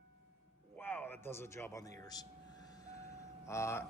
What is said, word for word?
Wow, that does a job on the ears. Uh,